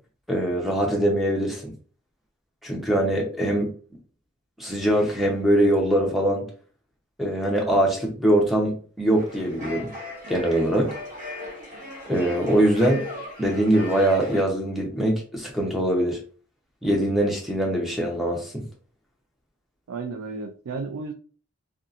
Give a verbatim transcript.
e, rahat edemeyebilirsin. Çünkü hani hem sıcak hem böyle yolları falan e, hani ağaçlık bir ortam yok diye biliyorum genel olarak. E, o yüzden dediğin gibi bayağı yazın gitmek sıkıntı olabilir. Yediğinden içtiğinden de bir şey anlamazsın. Aynen aynen. Yani o